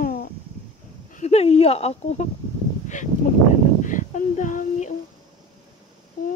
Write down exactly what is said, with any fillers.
Nahiya ako. Magdala. Ang dami oh.